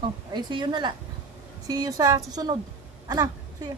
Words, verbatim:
Oh, ay see you na lang. See you sa susunod. Ano? See you.